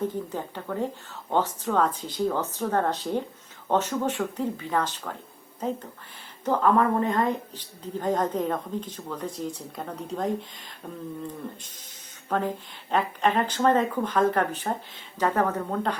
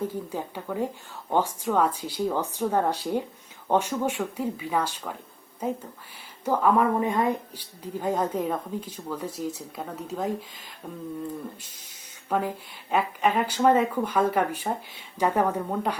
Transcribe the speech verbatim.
কিন্তু একটা করে অস্ত্র আছে, সেই অস্ত্র দ্বারা সে অশুভ শক্তির বিনাশ করে, তাই তো। তো আমার মনে হয় দিদিভাই হয়তো এরকমই কিছু বলতে চেয়েছেন, কেন দিদিভাই মানে এক এক সময় দেয় খুব হালকা বিষয়, যাতে আমাদের মনটা